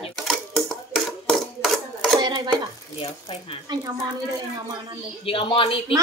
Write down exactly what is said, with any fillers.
đây đây vậy mà anhเอาmòn đi đây anhเอาmòn ăn đi. Dừngเอาmòn đi.